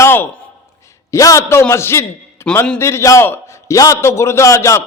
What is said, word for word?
जाओ, या तो मस्जिद मंदिर जाओ, या तो गुरुद्वारा जाओ।